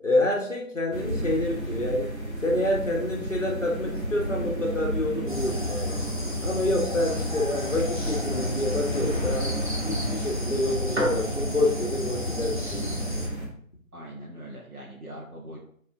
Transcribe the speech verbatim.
Eee, her şey kendini şeyde bitiyor, yani sen eğer kendine bir şeyler katmak istiyorsan mutlaka bir yolunu buluyorsun yani. Ama yok ben işte yani vakit geçireyim diye bakıyorsan hiçbir şekilde yolunu bulamazsın. Boş yere yol gidersin. Aynen öyle. Yani bir arpa boy